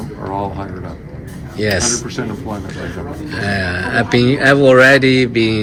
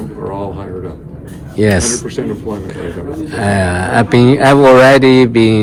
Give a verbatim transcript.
are all hired up. Yes. one hundred percent employment right now. Uh, I've been, I've already been